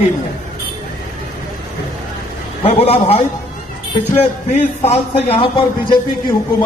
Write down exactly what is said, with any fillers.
मैं बोला भाई पिछले बीस साल से यहां पर बीजेपी की हुकूमत